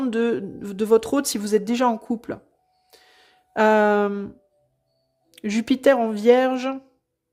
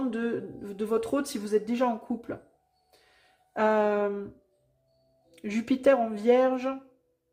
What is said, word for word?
de, de votre hôte si vous êtes déjà en couple. Euh, Jupiter en Vierge.